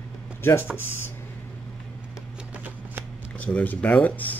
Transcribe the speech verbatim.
justice. So there's a balance.